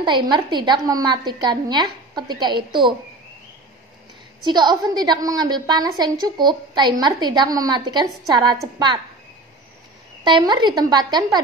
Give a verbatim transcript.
timer tidak mematikannya ketika itu. Jika oven tidak mengambil panas yang cukup, timer tidak mematikan secara cepat. Timer ditempatkan pada